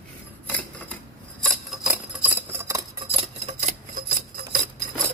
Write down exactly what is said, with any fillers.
(no speech)